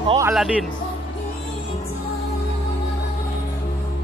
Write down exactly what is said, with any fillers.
อ๋ออลาดิน